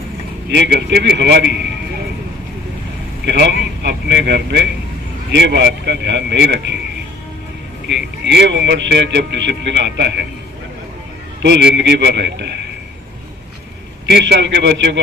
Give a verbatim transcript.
ये गलती भी हमारी है कि हम अपने घर में ये बात का ध्यान नहीं रखें कि ये उम्र से जब डिसिप्लिन आता है तो जिंदगी भर रहता है। तीस साल के बच्चे को